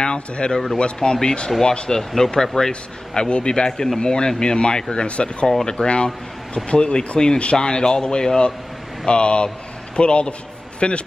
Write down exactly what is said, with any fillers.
Now to head over to West Palm Beach to watch the no prep race. I will be back in the morning. Me and Mike are going to set the car on the ground, completely clean and shine it all the way up, uh, put all the finished